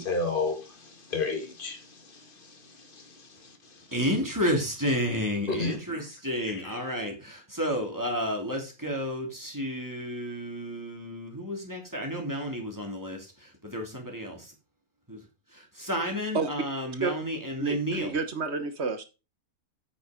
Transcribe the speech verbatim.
tell their age. Interesting. Interesting. All right. So uh, let's go to who was next? I know Melanie was on the list, but there was somebody else. Who's Simon, oh, um, Melanie, and then Neil. Can you go to Melanie first?